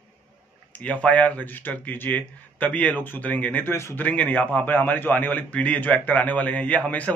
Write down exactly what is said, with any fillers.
F I R register कीजिए, तभी ये लोग सुधरेंगे, नहीं तो ये सुधरेंगे नहीं। आप हमारी जो आने वाली पीढ़ी है, जो एक्टर आने वाले हैं, ये हमेशा